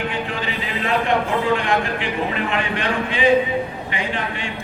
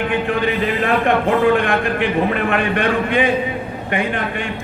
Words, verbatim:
चौधरी देवीलाल का फोटो लगा करके घूमने वाले बैरों के कहीं ना कहीं